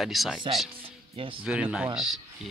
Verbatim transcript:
at the side. Yes. Very nice.